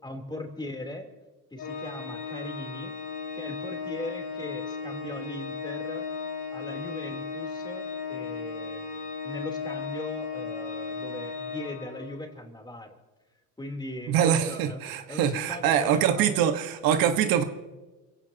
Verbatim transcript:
a un portiere che si chiama Carini, che è il portiere che scambiò l'Inter alla Juventus e nello scambio eh, dove diede alla Juve Cannavaro. Quindi Bella. questo è un eh, ho capito, ho capito